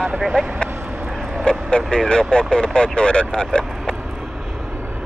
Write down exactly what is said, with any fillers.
On the Great Lakes. seventeen oh four, clear departure radar contact.